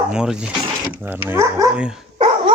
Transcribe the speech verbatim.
в морді, гарною головою.